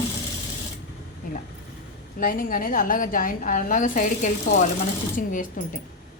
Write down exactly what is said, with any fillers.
ఇలా లైనింగ్ అనేది అలాగ జాయింట్ అలాగ సైడ్కి వెళ్ళిపోవాలి మనం స్టిచ్చింగ్ వేస్తుంటే.